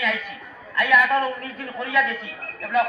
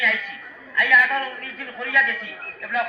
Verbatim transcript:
আইছি আই আঠারো উনিশ দিন করিয়া গেছি এগুলা